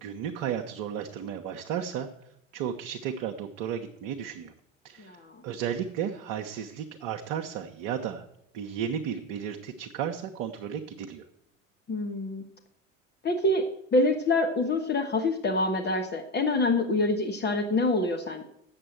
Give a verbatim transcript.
günlük hayatı zorlaştırmaya başlarsa çoğu kişi tekrar doktora gitmeyi düşünüyor. Ya. Özellikle halsizlik artarsa ya da bir yeni bir belirti çıkarsa kontrole gidiliyor. Hmm. Peki belirtiler uzun süre hafif devam ederse en önemli uyarıcı işaret ne oluyor sen?